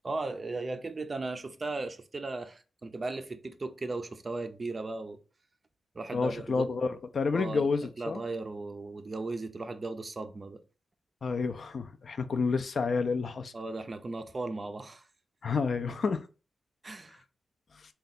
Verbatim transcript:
اه يا كبرت، انا شفتها، شفت لها، كنت بقلب في التيك توك كده وشفتها وهي كبيره بقى، والواحد اه بقى شكلها بياخد. اتغير تقريبا، اه اتجوزت شكلها صح؟ اتغير و- واتجوزت، الواحد بياخد الصدمه بقى. ايوه. احنا كنا لسه عيال، ايه اللي حصل؟ اه ده احنا كنا اطفال مع بعض. ايوه.